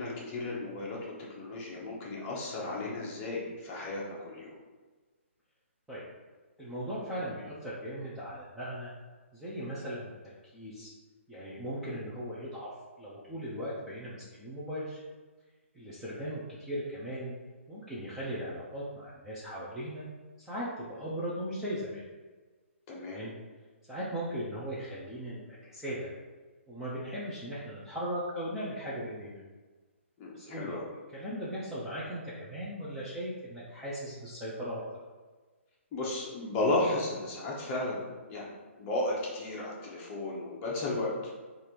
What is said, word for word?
الكتير للموبايلات والتكنولوجيا ممكن يأثر علينا إزاي في حياتنا كل يوم؟ طيب، الموضوع فعلا بيأثر جامد على دماغنا، زي مثلا التركيز. يعني ممكن إن هو يضعف لو طول الوقت بقينا ماسكين الموبايل. الاستخدام الكتير كمان ممكن يخلي العلاقات مع الناس حوالينا ساعات تبقى أبرد ومش زي زمان. تمام. كمان ساعات ممكن إن هو يخلينا نبقى كسالى وما بنحبش إن احنا نتحرك أو نعمل حاجة بإيدينا. مم. بس حلو قولي، أوي. الكلام ده بيحصل معاك أنت كمان ولا شايف إنك حاسس بالسيطرة أكتر؟ بص، بلاحظ إن ساعات فعلا يعني بقعد كتير على التليفون وبنسى الوقت.